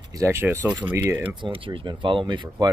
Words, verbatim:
He's actually a social media influencer. He's been following me for quite